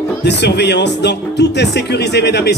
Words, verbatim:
de surveillance. Donc tout est sécurisé, mesdames et messieurs.